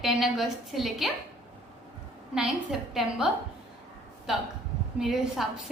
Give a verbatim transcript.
ten अगस्त से लेके nine सितंबर तक मेरे हिसाब से